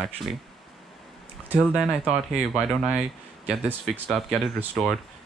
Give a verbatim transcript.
actually. Till then I thought, hey, why don't I get this fixed up, get it restored,